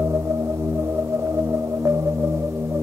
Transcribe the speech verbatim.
(no speech)